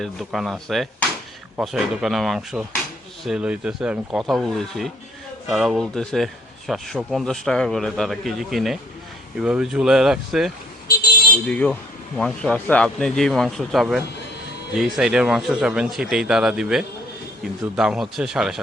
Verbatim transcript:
দোকান আছে, কষাই দোকানে মাংস সেল হইতেছে। আমি কথা বলেছি, তারা বলতেছে সাতশো পঞ্চাশ টাকা করে তারা কেজি কিনে এভাবে ঝুলাই রাখছে। ওইদিকেও মাংস আছে, আপনি যেই মাংস চাবেন, যেই সাইডের মাংস চাবেন সেটাই তারা দিবে, কিন্তু দাম হচ্ছে সাড়ে সাত